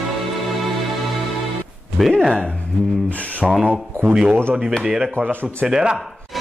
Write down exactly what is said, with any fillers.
Bene, sono curioso di vedere cosa succederà.